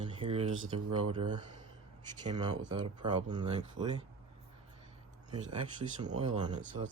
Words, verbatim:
And here is the rotor, which came out without a problem, thankfully. There's actually some oil on it, so that's